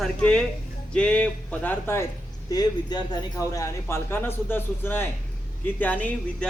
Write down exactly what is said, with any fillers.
सारखे जे पदार्थ आहेत ते विद्यार्थ्यांनी खाऊ नये आणि पालकांना सुद्धा सूचना आहे की त्यांनी विद्या